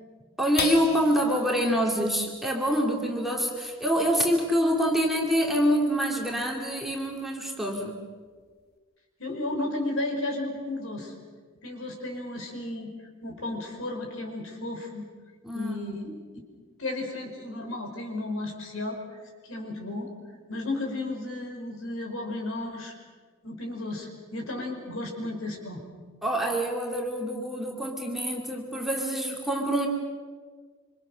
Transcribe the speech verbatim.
Olha, e o pão da abóbora em nozes? É bom do Pingo Doce? Eu, eu sinto que o do Continente é muito mais grande e muito mais gostoso. Eu, eu não tenho ideia que haja no Pingo Doce. O Pingo Doce tem um, assim, um pão de forma que é muito fofo e, e que é diferente do normal, tem um nome lá especial que é muito bom, mas nunca vi o de, o de abóbora e nós no Pingo Doce. Eu também gosto muito desse pão. Oh, ai, eu adoro o do, do Continente. Por vezes compro um